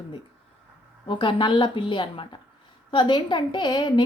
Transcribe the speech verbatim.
ఒక నల్ల పిల్లి అనమాట. సో అదేంటంటే